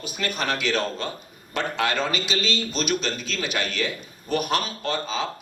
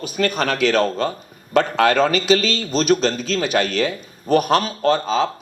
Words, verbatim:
उसने खाना घेरा होगा, बट आयरॉनिकली वो जो गंदगी मचाई है वो हम और आप